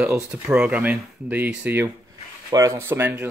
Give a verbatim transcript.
us to programming the E C U, whereas on some engines